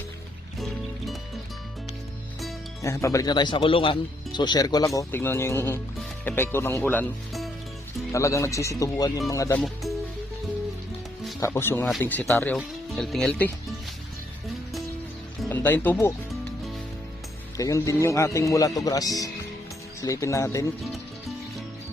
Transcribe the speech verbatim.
Yan, pabalik na tayo sa kulungan. So share ko lang oh, tingnan nyo yung epekto ng ulan. Talagang nagsisitubuan yung mga damo. Tapos yung ating sitaryo, healthy healthy. Ganda yung tubo. Gayon din yung ating mulato grass. Silipin natin.